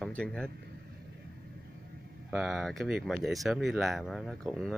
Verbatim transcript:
chân hết. Và cái việc mà dậy sớm đi làm đó, nó cũng